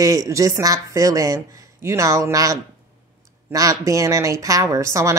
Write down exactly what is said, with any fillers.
it, just not feeling, you know, not, not being in a power. So when